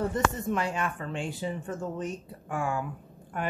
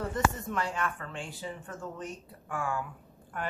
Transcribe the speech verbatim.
So this is my affirmation for the week. Um, I